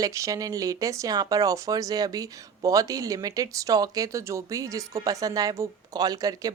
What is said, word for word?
collection in latest यहाँ पर offers है, अभी बहुत ही लिमिटेड स्टॉक है, तो जो भी जिसको पसंद आए वो कॉल करके